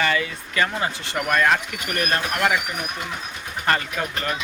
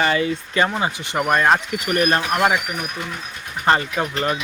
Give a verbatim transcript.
Guys কেমন আছো সবাই? আজকে চলে এলাম আবার একটা নতুন হালকা ব্লগ